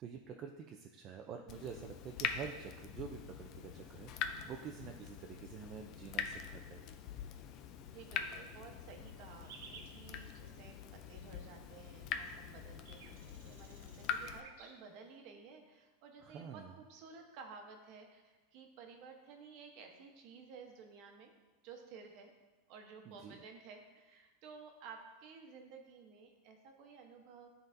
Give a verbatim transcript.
तो ये प्रकृति की शिक्षा है और मुझे ऐसा लगता है कि हर चक्र, जो भी प्रकृति का चक्र है, वो किसी न किसी तरीके से हमें जीना सिखाता है। जी बिल्कुल, बहुत सही कहा आपने कि जैसे पत्ते झड़ जाते हैं, मौसम बदलते हैं, तो हमारी ज़िंदगी भी हर पल बदल ही रही है। और जैसे ये बहुत हाँ, खूबसूरत कहावत है कि परिवर्तन ही एक ऐसी चीज़ है इस दुनिया में जो स्थिर है और जो जी। परमानेंट है। तो आपके ज़िंदगी में ऐसा कोई अनुभव